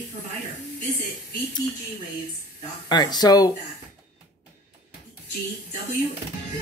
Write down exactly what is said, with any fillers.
provider. Visit v p g waves dot com. All right, so G W